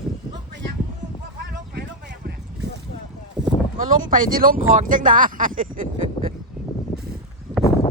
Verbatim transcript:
มาลงไปที่ลงของจังได้